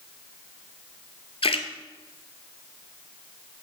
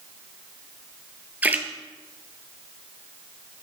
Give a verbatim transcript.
(no speech)